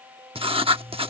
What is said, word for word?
(no speech)